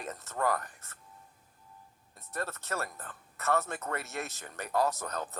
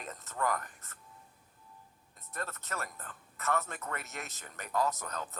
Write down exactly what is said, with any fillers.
and thrive. Instead of killing them, cosmic radiation may also help them